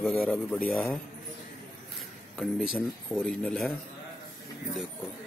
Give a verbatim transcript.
वगैरह भी बढ़िया है, कंडीशन ओरिजिनल है। देखो